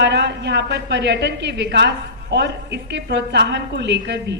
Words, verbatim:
द्वारा यहाँ पर पर्यटन के विकास और इसके प्रोत्साहन को लेकर भी